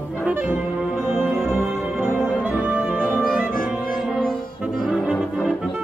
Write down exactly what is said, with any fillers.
(no speech)